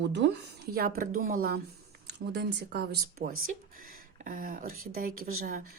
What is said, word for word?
буду. Я придумала один цікавий спосіб. Орхідейки вже